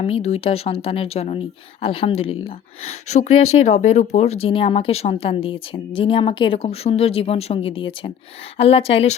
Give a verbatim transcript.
আমি দুইটা সন্তানের জননী, আলহামদুলিল্লাহ। শুকরিয়া সেই রবের উপর যিনি আমাকে সন্তান দিয়েছেন, যিনি আমাকে এরকম সুন্দর জীবনসঙ্গী দিয়েছেন। আল্লাহ চাইলে